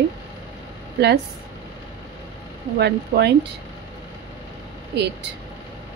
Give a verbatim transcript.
plus one point eight.